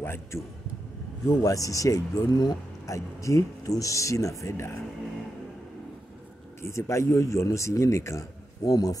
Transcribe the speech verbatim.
wá jò yóò wá ṣiṣẹ́ ìyọnú ajé tó ṣínà fẹ́ dà kì í ti pa yóò yọnu sí yín nìkan wọ́n mọ̀